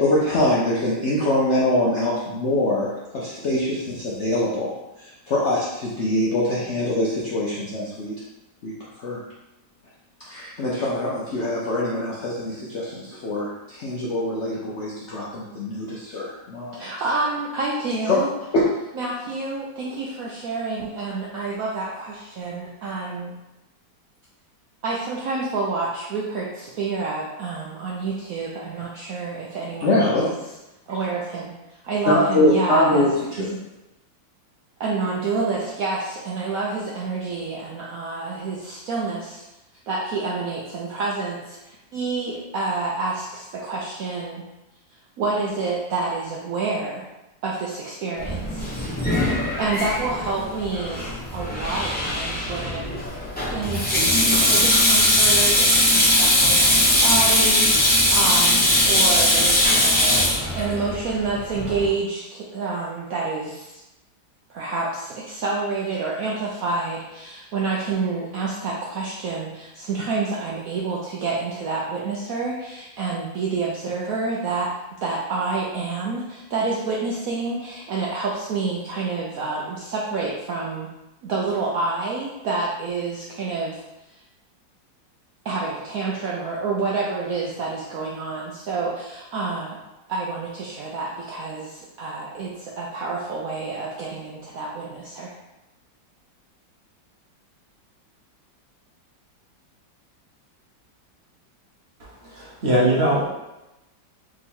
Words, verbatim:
Over time, there's an incremental amount more of spaciousness available for us to be able to handle those situations as we'd, we prefer. And then, Sean, I don't know if you have or anyone else has any suggestions for tangible, relatable ways to drop into the noticer model. Um, I do. Sure. Matthew, thank you for sharing, and I love that question. Um, I sometimes will watch Rupert Spira um, on YouTube. I'm not sure if anyone yeah. is aware of him. I love him, yeah. A non-dualist, yes, and I love his energy and uh, his stillness that he emanates and presence. He uh, asks the question, what is it that is aware of this experience? And that will help me a lot of times when I'm in discomfort, um, or an emotion that's engaged um, that is perhaps accelerated or amplified. When I can ask that question, sometimes I'm able to get into that witnesser and be the observer that that I am that is witnessing, and it helps me kind of um, separate from the little I that is kind of having a tantrum or, or whatever it is that is going on. So uh, I wanted to share that because uh, it's a powerful way of getting into that witnesser. Yeah, you know,